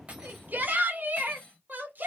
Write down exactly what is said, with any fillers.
Get out of here!